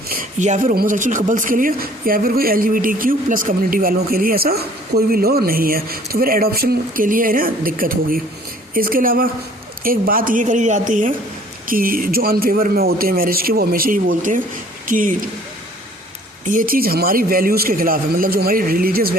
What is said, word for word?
या फिर homosexual couples के लिए या फिर कोई L G B T Q plus community वालों के लिए ऐसा कोई भी लॉ नहीं है, तो फिर एडॉप्शन के लिए ना दिक्कत होगी। इसके अलावा एक बात ये करी जाती है कि जो अनफेवर में होते हैं मैरिज के, वो हमेशा ही बोलते हैं कि ये चीज़ हमारी वैल्यूज़ के ख़िलाफ़ है, मतलब जो हमारी रिलीजियस